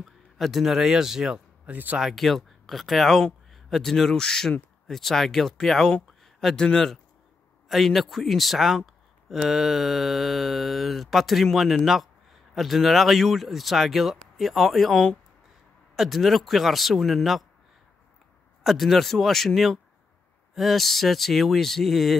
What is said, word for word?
أدنرا يزيل هذي تعقل قيقيعو أدنر وشن هذي تعقل بيعو أدنر أينكو إنسعى الباتريموان النا أدنر غيول هذي تعقل إي أو إي أو أدنر كي غرسون النا أدنر ثوغاشني الساتي ويزي